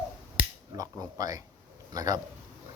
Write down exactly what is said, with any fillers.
ล็อกลงไปนะครับ